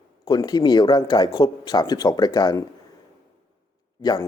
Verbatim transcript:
คนที่มีร่างกายครบสามสิบสองประการอย่าง